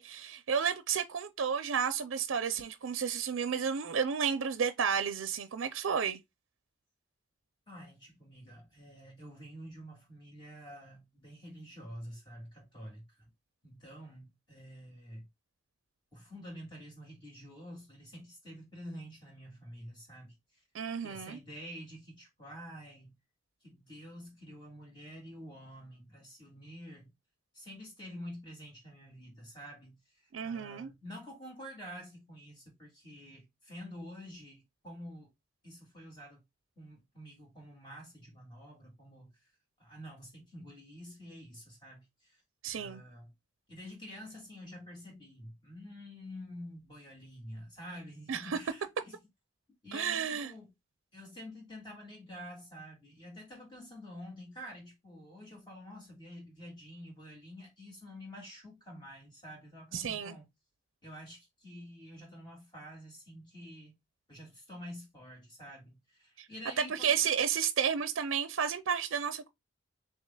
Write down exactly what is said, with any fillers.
Eu lembro que você contou já sobre a história, assim, de como você se sumiu, mas eu não, eu não lembro os detalhes, assim, como é que foi? Ai, tipo, amiga, é, eu venho de uma família bem religiosa, sabe, católica. Então, é, o fundamentalismo religioso, ele sempre esteve presente na minha família, sabe? E essa Uhum, ideia de que, tipo, ai, que Deus criou a mulher e o homem para se unir, sempre esteve muito presente na minha vida, sabe? Ah, uhum, não que eu concordasse com isso, porque vendo hoje como isso foi usado com- comigo como massa de manobra, como, ah, não, você tem que engolir isso e é isso, sabe? sim. E desde criança, assim, eu já percebi, hum, boiolinha, sabe? E aí, tipo, eu sempre tentava negar, sabe? E até tava pensando ontem, cara, tipo, hoje eu falo, nossa, via- viadinho, boiolinha, e isso não me machuca mais, sabe? Eu tava pensando, Sim. bom, eu acho que eu já tô numa fase, assim, que eu já estou mais forte, sabe? E Até daí, porque quando... esse- esses termos também fazem parte da nossa